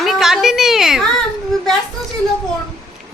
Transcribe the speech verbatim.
আমি কাটিনি, ব্যস্ত ছিল ফোন।